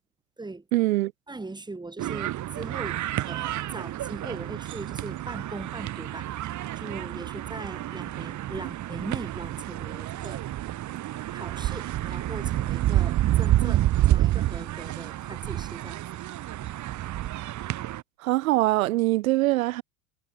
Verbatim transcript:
对，嗯那也许我就是之后呃找机会我会去就是半工半读吧，就也许在两年两年内完成我的这个考试，然后成为一个真正成为一个合格的会计师这样子。很好啊，你对未来